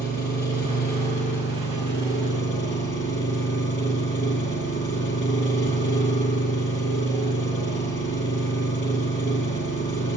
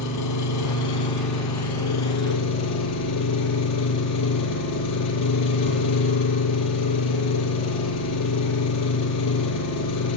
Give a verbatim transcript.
(no speech)